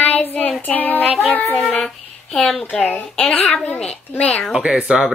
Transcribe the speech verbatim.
and ten nuggets and a hamburger and a Happy Meal. Okay, so I have